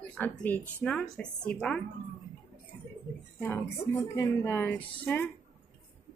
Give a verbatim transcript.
Отлично, спасибо. Так, смотрим дальше.